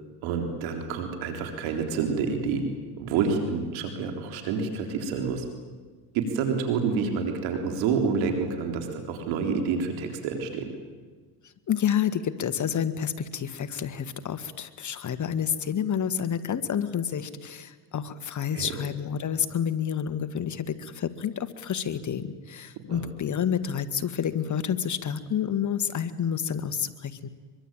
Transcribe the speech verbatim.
Und dann kommt einfach keine zündende Idee, obwohl ich im Job ja auch ständig kreativ sein muss. Gibt es da Methoden, wie ich meine Gedanken so umlenken kann, dass dann auch neue Ideen für Texte entstehen? Ja, die gibt es. Also ein Perspektivwechsel hilft oft. Beschreibe eine Szene mal aus einer ganz anderen Sicht. Auch freies Schreiben oder das Kombinieren ungewöhnlicher Begriffe bringt oft frische Ideen. Und Wow. probiere mit drei zufälligen Wörtern zu starten, um aus alten Mustern auszubrechen.